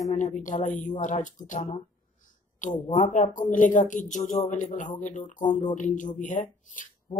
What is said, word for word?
मैंने अभी डाला यू आर राजपूताना, तो वहाँ पे आपको मिलेगा कि जो जो अवेलेबल हो गए डॉट कॉम डॉट इन जो भी है वो